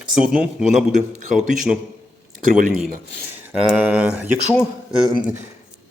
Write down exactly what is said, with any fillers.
все одно вона буде хаотично криволінійна. Е, якщо е,